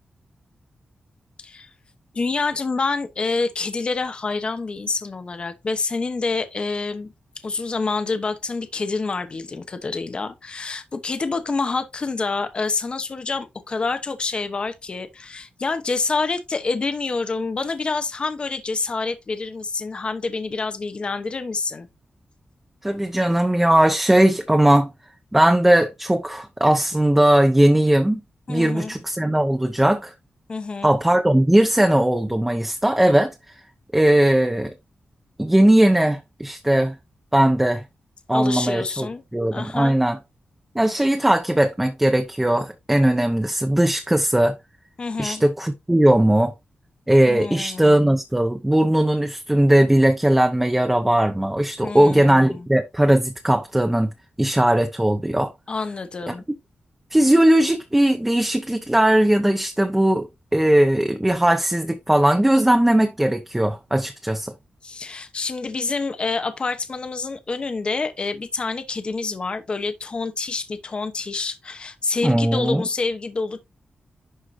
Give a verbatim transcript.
Dünyacığım ben e, kedilere hayran bir insan olarak ve senin de e, uzun zamandır baktığın bir kedin var bildiğim kadarıyla. Bu kedi bakımı hakkında e, sana soracağım o kadar çok şey var ki ya cesaret de edemiyorum. Bana biraz hem böyle cesaret verir misin hem de beni biraz bilgilendirir misin? Tabii canım ya şey ama ben de çok aslında yeniyim. Hı Bir hı, buçuk sene olacak. hı hı, Aa, pardon bir sene oldu Mayıs'ta. Evet. Ee, Yeni yeni işte ben de anlamaya alışıyorsun. çalışıyorum. Aha, Aynen. Ya şeyi takip etmek gerekiyor en önemlisi. Dışkısı, hı hı, işte kusuyor mu? Ee, iştahı hı nasıl? Burnunun üstünde bir lekelenme, yara var mı? İşte o hı, genellikle parazit kaptığının işareti oluyor. Yani anladım. fizyolojik bir değişiklikler ya da işte bu e, bir halsizlik falan gözlemlemek gerekiyor açıkçası. Şimdi bizim e, apartmanımızın önünde e, bir tane kedimiz var. Böyle tontiş mi tontiş, sevgi dolu mu Oo. sevgi dolu.